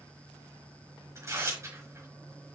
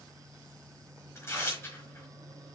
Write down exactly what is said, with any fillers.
(no speech)